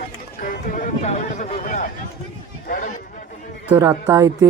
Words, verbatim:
तर आता इथे